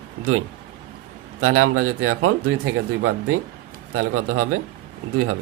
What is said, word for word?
দুই। তাহলে আমরা যদি এখন দুই থেকে দুই বাদ দিই তাহলে কত হবে? দুই হবে।